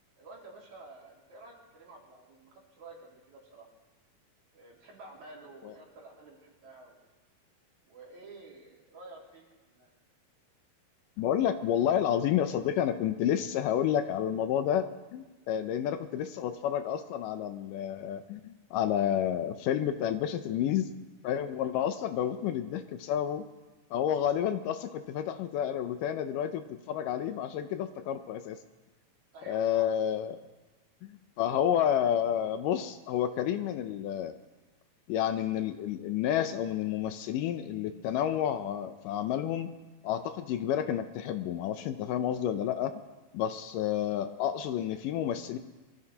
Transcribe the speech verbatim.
دلوقتي يا باشا انت ايه رايك في كريم عبد العزيز؟ ما خدتش رايك قبل كده بصراحه. بتحب اعماله وايه اكتر الاعمال اللي بتحبها؟ وايه رايك فيه؟ بقول لك والله العظيم يا صديقي، انا كنت لسه هقول لك على الموضوع ده. آه، لان انا كنت لسه بتفرج اصلا على ال- على فيلم بتاع الباشا تلميذ، فاهم؟ وانا اصلا بموت من الضحك بسببه. فهو غالبا انت اصلا كنت فاتح روتا- روتانا دلوقتي وبتتفرج عليه، فعشان كده افتكرته اساسا. ايوه اه. آه، فهو بص، هو كريم من ال يعني من ال ال الناس او من الممثلين اللي التنوع في اعمالهم اعتقد يجبرك انك تحبه. معرفش انت فاهم قصدي ولا لا، بس آه، اقصد ان في ممثلين